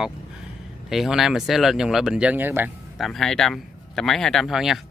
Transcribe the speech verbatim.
Thì hôm nay mình sẽ lên dùng loại bình dân nha các bạn, tầm hai trăm, tầm mấy hai trăm thôi nha.